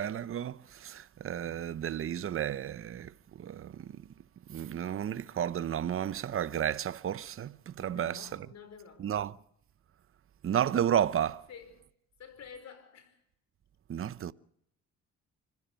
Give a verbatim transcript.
l'arcipelago eh, delle isole, eh, non mi ricordo il nome, ma mi sa Grecia forse, potrebbe No, essere. Nord Europa. No, Nord Europa? Sì, sorpresa. Nord Europa.